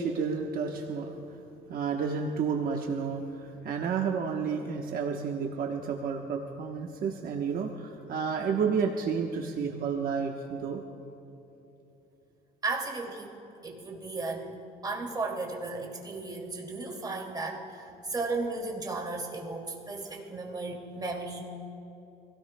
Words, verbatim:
she doesn't touch, uh, doesn't tour much, you know. And I have only uh, ever seen recordings of her performances, and you know, uh, it would be a dream to see her live, though. Absolutely. It would be an unforgettable experience. Do you find that certain music genres evoke specific memory, memory